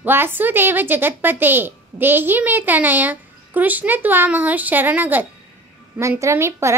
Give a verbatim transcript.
वासुदेव जगतपते देहि मे तनय कृष्ण त्वामह शरणगत। मंत्र मी परत